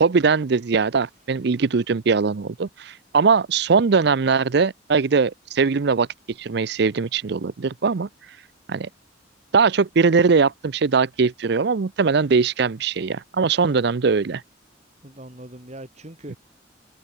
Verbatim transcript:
hobiden de ziyade artık benim ilgi duyduğum bir alan oldu. Ama son dönemlerde belki de sevgilimle vakit geçirmeyi sevdiğim için de olabilir bu ama hani daha çok birileriyle yaptığım şey daha keyif veriyor ama muhtemelen değişken bir şey ya. Ama son dönemde öyle. Anladım ya, çünkü